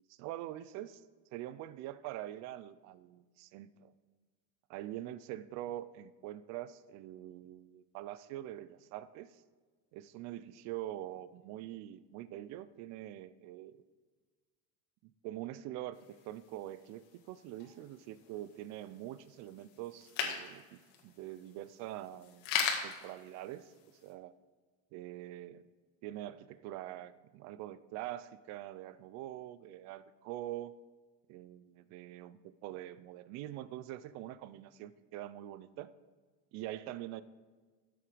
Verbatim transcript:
Sábado, dices, sería un buen día para ir al, al centro. Ahí en el centro encuentras el Palacio de Bellas Artes. Es un edificio muy, muy bello. Tiene eh, como un estilo arquitectónico ecléctico, se le dice. Es decir, que tiene muchos elementos de, de diversas temporalidades. O sea, eh, tiene arquitectura algo de clásica, de Art Nouveau, de Art Deco, eh, de un poco de modernismo. Entonces hace como una combinación que queda muy bonita. Y ahí también hay